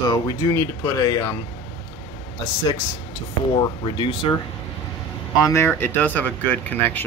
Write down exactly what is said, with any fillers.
So we do need to put a um, a six to four reducer on there. It does have a good connection